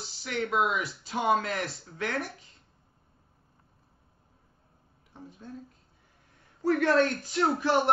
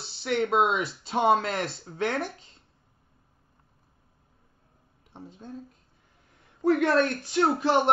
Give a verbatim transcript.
Sabres, Thomas Vanek. Thomas Vanek. We've got a two-color